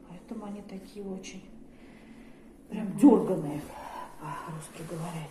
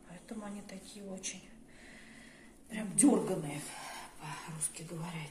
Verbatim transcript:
Поэтому они такие очень прям дерганые, по-русски говоря.